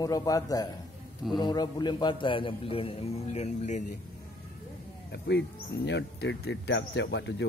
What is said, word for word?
Ora patah. Kurang ora bulan patah yang belian belian belian ni. Tapi nyo tidak cek waktu